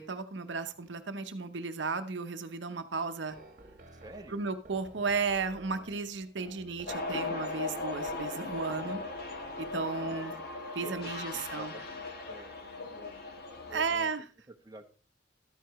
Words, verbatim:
Eu tava com o meu braço completamente imobilizado e eu resolvi dar uma pausa para o Sério? meu corpo. É, uma crise de tendinite eu tenho uma vez, duas vezes no ano, então fiz a minha Nossa, injeção. então é é é é é É.